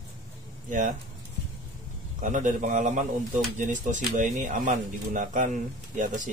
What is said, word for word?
ya, karena dari pengalaman untuk jenis Toshiba ini aman digunakan di atas